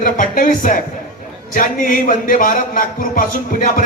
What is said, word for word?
फडणवीस साहेब ज्यांनी वंदे भारत नागपूर पासून पुण्यापर्यंत